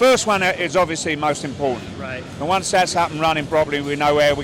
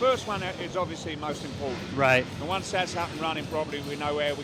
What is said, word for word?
First one is obviously most important. Right. And once that's up and running properly, we know where we